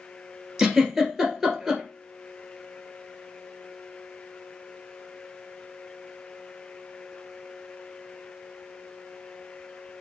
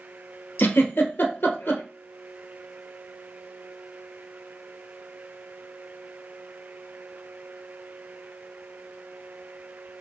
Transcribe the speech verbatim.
Okay.